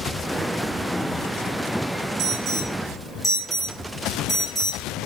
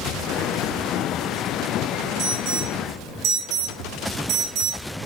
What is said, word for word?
(no speech)